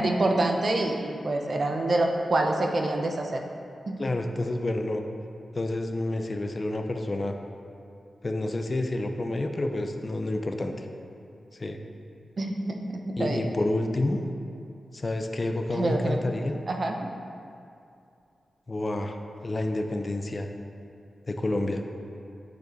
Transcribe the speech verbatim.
importante y pues eran de los cuales se querían deshacer. Claro, entonces, bueno, no. Entonces me sirve ser una persona, pues no sé si decirlo promedio, pero pues no, no importante. Sí. Está Y, y bien, por último, ¿sabes qué época es me verdad. encantaría? Ajá. Buah, la independencia de Colombia.